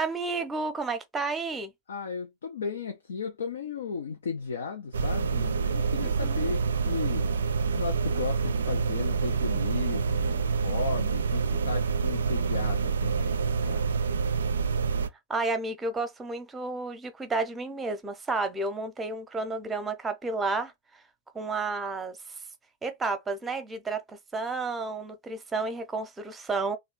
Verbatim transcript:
Amigo, como é que tá aí? Ah, eu tô bem aqui, eu tô meio entediado, sabe? Eu queria saber o que, que sei lá, tu gosta de fazer no tempo livre, hobbies, quando você tá tipo, entediado assim. Ai, amigo, eu gosto muito de cuidar de mim mesma, sabe? Eu montei um cronograma capilar com as etapas, né, de hidratação, nutrição e reconstrução.